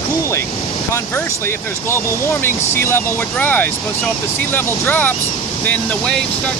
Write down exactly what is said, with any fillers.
cooling. Conversely, if there's global warming, sea level would rise. But so if the sea level drops, then the waves start